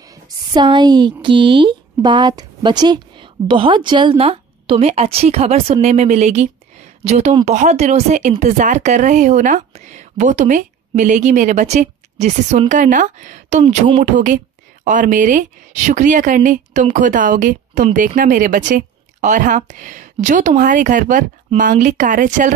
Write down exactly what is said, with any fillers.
साईं की बात। बच्चे बहुत जल्द ना तुम्हें अच्छी खबर सुनने में मिलेगी। जो तुम बहुत दिनों से इंतज़ार कर रहे हो ना, वो तुम्हें मिलेगी मेरे बच्चे, जिसे सुनकर ना तुम झूम उठोगे और मेरे शुक्रिया करने तुम खुद आओगे। तुम देखना मेरे बच्चे। और हाँ, जो तुम्हारे घर पर मांगलिक कार्य चल